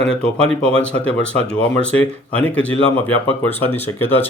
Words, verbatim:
અને તોફાની પવન સાથે વરસાદ જોવા મળશે. અનેક જિલ્લામાં વ્યાપક વરસાદની શક્યતા છે.